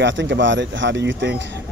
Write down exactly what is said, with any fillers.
I think about it. How do you think